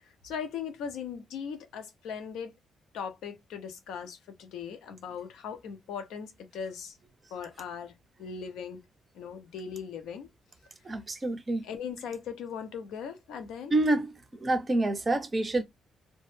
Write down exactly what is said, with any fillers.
So I think it was indeed a splendid topic to discuss for today about how important it is for our living, you know, daily living. Absolutely. Any insights that you want to give at the end? Noth- nothing as such. We should